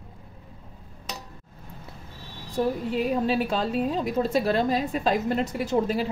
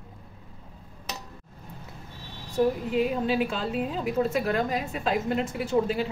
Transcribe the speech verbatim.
सो so, ये हमने निकाल लिए हैं, अभी थोड़े से गर्म है, इसे फाइव मिनट्स के लिए छोड़ देंगे